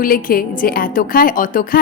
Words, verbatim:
লিখে যে এত খায় অত খায়